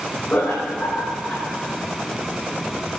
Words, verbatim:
(no speech)